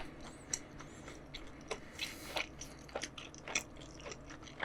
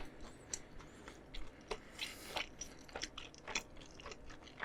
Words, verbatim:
(no speech)